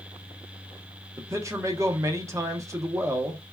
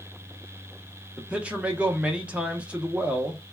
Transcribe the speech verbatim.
The pitcher may go many times to the well,